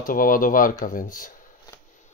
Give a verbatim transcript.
ładowarka, więc